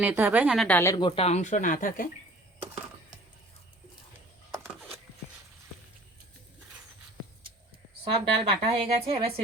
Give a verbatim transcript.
নিতে হবে যেন ডালের গোটা অংশ না থাকে। সব ডাল বাটা হয়ে গেছে, এবার